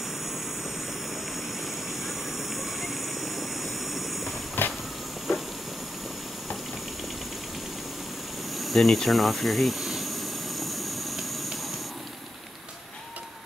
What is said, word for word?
Then you turn off your heat.